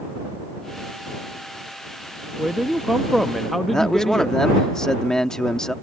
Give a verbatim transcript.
Where did you come from, and how did you get here? That was one of them, said the man to himself.